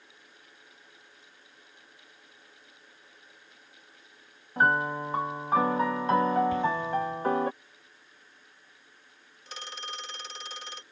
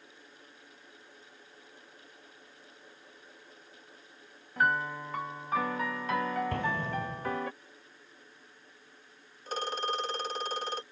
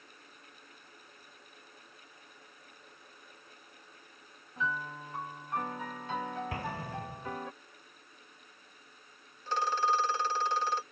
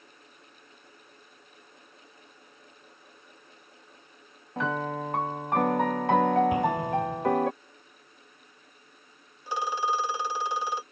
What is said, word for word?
(no speech)